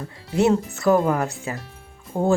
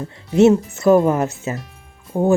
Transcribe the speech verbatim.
він сховався.